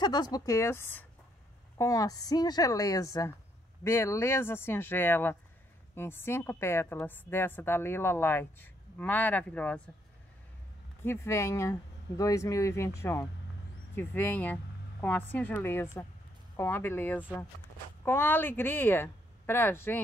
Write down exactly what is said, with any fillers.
bonita das buquês, com a singeleza, beleza singela, em cinco pétalas, dessa da Lila Light, maravilhosa. Que venha dois mil e vinte e um, que venha com a singeleza, com a beleza, com a alegria pra gente.